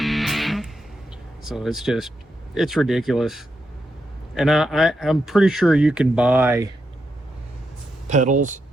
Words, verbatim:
So it's just, it's ridiculous. And I, I, I'm pretty sure you can buy pedals